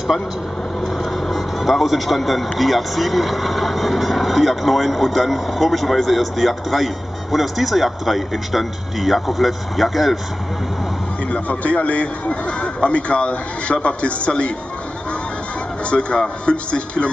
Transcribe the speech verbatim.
Band. Daraus entstand dann Diag sieben, Diag neun und dann komischerweise erst Diag drei. Und aus dieser Diag drei entstand die Jakovlev Diag elf in La Ferté-Allee, Amical Jean-Baptiste Sali, circa fünfzig Kilometer.